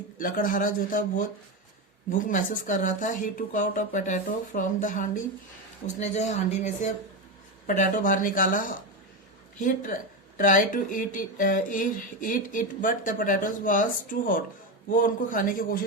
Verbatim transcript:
लकड़हारा जो था बहुत भूख महसूस कर रहा था। ही took out a potato from the हांडी, उसने जो है हांडी में से पोटैटो बाहर निकाला। ही try to eat eat it but the potatoes was to hot, वो उनको खाने की कोशिश